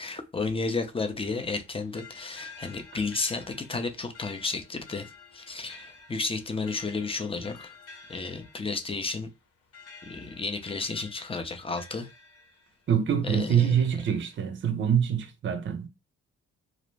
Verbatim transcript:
Oynayacaklar diye erkenden. Hani bilgisayardaki talep çok daha yüksektir de. Yüksek ihtimalle şöyle bir şey olacak. Ee, PlayStation e, yeni PlayStation çıkaracak altı. Yok yok, PlayStation şey Ee, çıkacak işte. Sırf onun için çıktı zaten.